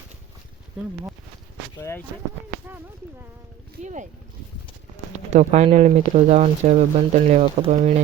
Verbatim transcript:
તો ફાઇનલી મિત્રો જવાનું છે હવે બંતન લેવા કપા વીણે